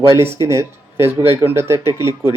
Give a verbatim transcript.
Mobile স্ক্রিনের Facebook আইকনটাতে একটা click করি।